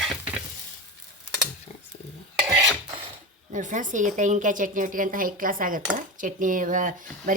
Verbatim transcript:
ನೋಡಿ ಫ್ರೆಂಡ್ಸ್, ಈಗ ತೆಂಗಿನಕಾಯಿ ಚಟ್ನಿ ಒಟ್ಟಿಗೆ ಅಂತ ಹೈ ಕ್ಲಾಸ್ ಆಗುತ್ತೆ. ಚಟ್ನಿ ಬರೀ